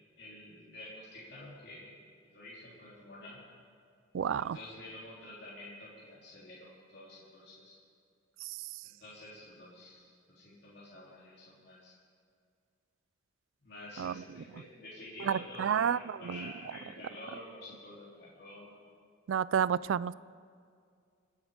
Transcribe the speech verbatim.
el- le diagnosticaron que su origen fue hormonal. Wow. Entonces le dieron un tratamiento que aceleró todo ese proceso. Entonces los, los síntomas ahora ya son más, más este, definidos, ¿no? De Marcado. ajá, tengo calor, mucho sudo calor. No, te da bochorno.